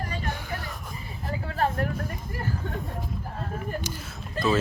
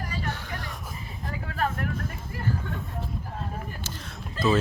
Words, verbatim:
তো